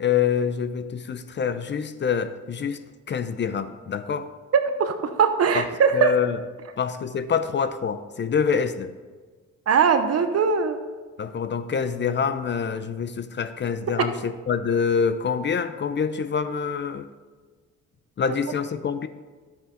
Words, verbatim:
Euh, je vais te soustraire juste, euh, juste quinze dirhams, d'accord? Parce que, parce que c'est pas trois trois, c'est deux vs deux. Ah, deux, deux. D'accord, donc quinze dirhams, euh, je vais soustraire quinze dirhams, je sais pas de combien. Combien tu vas me... L'addition, c'est combien?